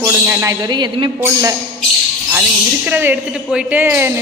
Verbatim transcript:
போடுங்க. நான் இது வரைக்கும் எதுவுமே போடல. அது இருக்கிறத எடுத்துகிட்டு போயிட்டு